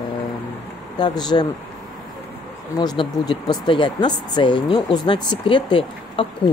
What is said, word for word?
Также можно будет постоять на сцене, узнать секреты акул.